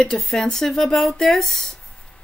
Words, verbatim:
defensive about this.